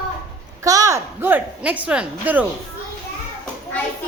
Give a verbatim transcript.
Car. Good. Next one. Dhruv. I see.